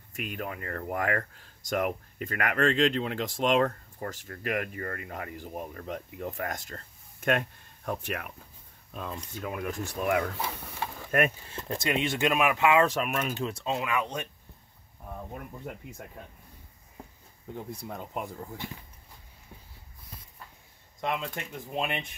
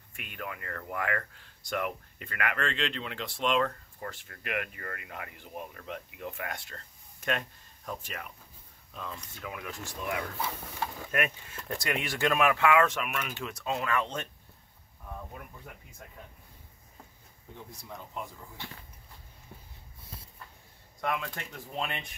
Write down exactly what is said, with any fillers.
feed on your wire. So if you're not very good, you want to go slower. Of course, if you're good, you already know how to use a welder, but you go faster. Okay, helps you out. Um, you don't want to go too slow ever. Okay, it's going to use a good amount of power, so I'm running to its own outlet. Uh, what, where's that piece I cut? Big old piece of metal. Pause it real quick. So I'm going to take this one inch